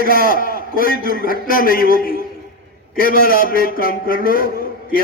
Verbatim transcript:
कोई दुर्घटना नहीं होगी। केवल आप एक काम कर लो कि